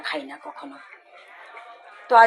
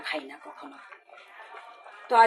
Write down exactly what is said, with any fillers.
খাই না কখনো। তো